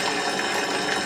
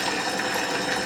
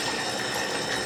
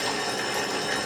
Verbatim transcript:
(no speech)